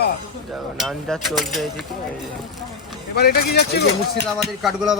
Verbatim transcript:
নানটা চলছে এদিকে। এবার এটা কি যাচ্ছে? মুর্শিদাবাদের কাঠগোলা